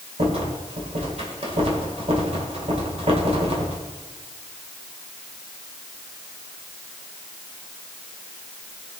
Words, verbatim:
(no speech)